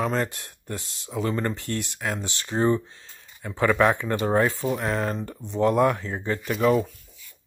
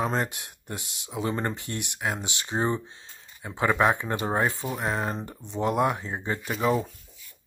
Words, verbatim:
grommet, this aluminum piece, and the screw, and put it back into the rifle, and voila, you're good to go.